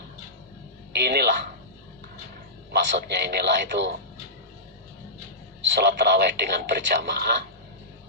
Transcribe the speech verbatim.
inilah maksudnya, inilah itu sholat tarawih dengan berjamaah